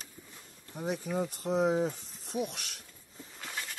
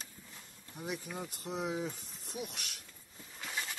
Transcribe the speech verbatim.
avec notre fourche